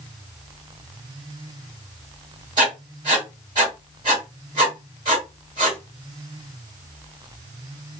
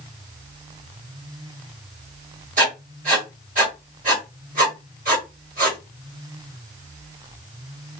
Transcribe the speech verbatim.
(no speech)